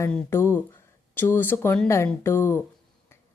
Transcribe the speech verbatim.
అంటూ చూసుకొండంటూ